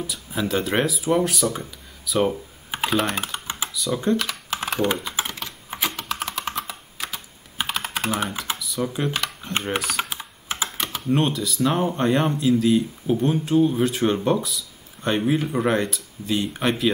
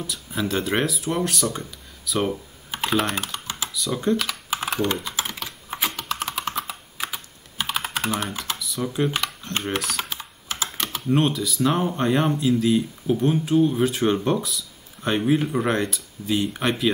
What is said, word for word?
and address to our socket. So client socket port, client socket address. Notice now I am in the Ubuntu VirtualBox. I will write the I P